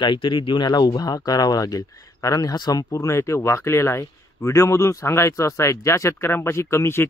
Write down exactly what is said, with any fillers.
काहीतरी देऊन याला उभा करावा लागेल, कारण हा संपूर्ण येथे वाकलेला आहे. व्हिडिओमधून सांगायचं असं आहे, ज्या शेतकऱ्यांपाशी कमी शेती